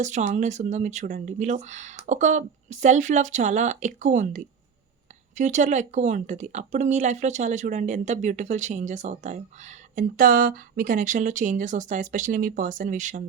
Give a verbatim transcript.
Strongness ఉందో మీరు చూడండి. మీలో ఒక సెల్ఫ్ లవ్ చాలా ఎక్కువ ఉంది, ఫ్యూచర్లో ఎక్కువ ఉంటుంది. అప్పుడు మీ లైఫ్లో చాలా చూడండి ఎంత బ్యూటిఫుల్ చేంజెస్ అవుతాయో, ఎంత మీ కనెక్షన్లో చేంజెస్ వస్తాయి, ఎస్పెషల్లీ మీ పర్సన్ విషయంలో.